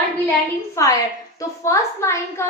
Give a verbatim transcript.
will end in fire. तो first line का